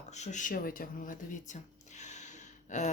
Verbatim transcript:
Що ще витягнула, дивіться.